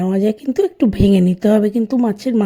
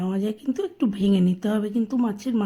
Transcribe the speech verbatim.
নেওয়া যায়, কিন্তু একটু ভেঙে নিতে হবে কিন্তু মাছের